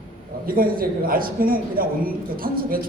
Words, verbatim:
어, 이건 이제 그 알씨피는 그냥 온, 그 탄소 배출